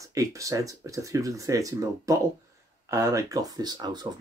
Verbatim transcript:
eight percent. It's a three hundred thirty milliliter bottle, and I got this out of